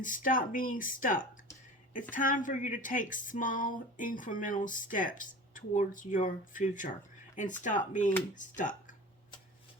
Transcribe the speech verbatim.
Stop being stuck. It's time for you to take small incremental steps towards your future and stop being stuck.